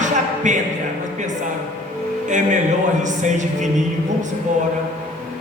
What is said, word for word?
a pedra, mas pensaram, é melhor a gente sair de fininho, vamos embora.